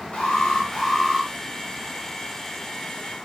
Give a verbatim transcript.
(no speech)